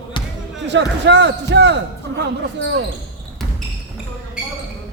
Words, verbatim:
투샷 투샷 투샷! 삼 타 안 돌았어요.